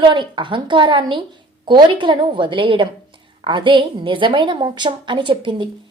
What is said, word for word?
లోని అహంకారాన్ని, కోరికలను వదిలేయడం, అదే నిజమైన మోక్షం అని చెప్పింది.